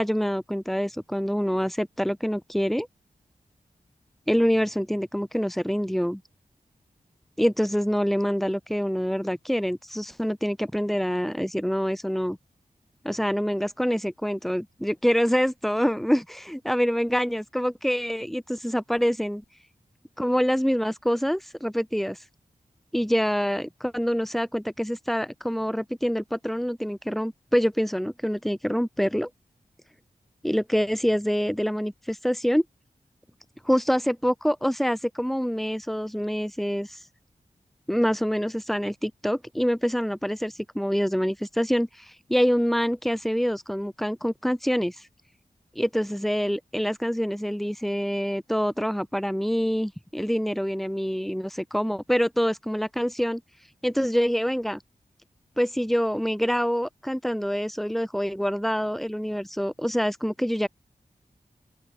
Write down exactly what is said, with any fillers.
Yo me he dado cuenta de eso, cuando uno acepta lo que no quiere, el universo entiende como que uno se rindió y entonces no le manda lo que uno de verdad quiere. Entonces uno tiene que aprender a decir, no, eso no. O sea, no me vengas con ese cuento, yo quiero es esto, a mí no me engañas, como que, y entonces aparecen como las mismas cosas repetidas. Y ya cuando uno se da cuenta que se está como repitiendo el patrón, uno tiene que romper, pues yo pienso, ¿no? Que uno tiene que romperlo. Y lo que decías de, de la manifestación, justo hace poco, o sea, hace como un mes o dos meses, más o menos estaba en el TikTok y me empezaron a aparecer así como videos de manifestación. Y hay un man que hace videos con, mu- can- con canciones. Y entonces él, en las canciones él dice, todo trabaja para mí, el dinero viene a mí, no sé cómo, pero todo es como la canción. Entonces yo dije, venga, pues si yo me grabo cantando eso y lo dejo ahí guardado, el universo, o sea, es como que yo ya